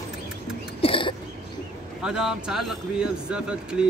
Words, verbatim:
هذا متعلق بيا بزاف هاد الكليب.